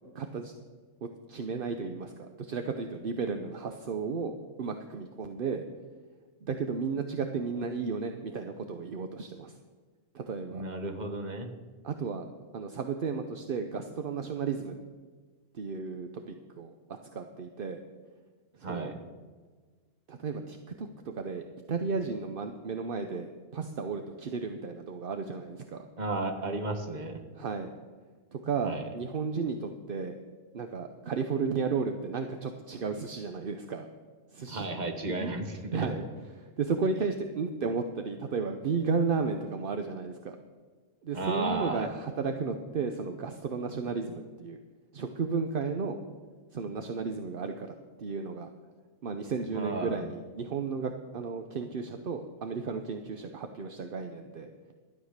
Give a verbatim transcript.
形を決めないといいますか、どちらかというとリベラルな発想をうまく組み込んで、だけどみんな違ってみんないいよねみたいなことを言おうとしてます。例えば、なるほどね。あとはあのサブテーマとしてガストロナショナリズムっていうトピックを扱っていて、はい、例えば TikTok とかでイタリア人の目の前でパスタ折ると切れるみたいな動画あるじゃないですか。ああ、ありますね。はい。とか、はい、日本人にとってなんかカリフォルニアロールってなんかちょっと違う寿司じゃないですか。寿司。はいはい、違いますね。はい。でそこに対してうんって思ったり、例えばビーガンラーメンとかもあるじゃないですか。でそういうのが働くのってそのガストロナショナリズムっていう食文化へのそのナショナリズムがあるからっていうのが、まあ、にせんじゅうねんぐらいに日本のがあの研究者とアメリカの研究者が発表した概念で、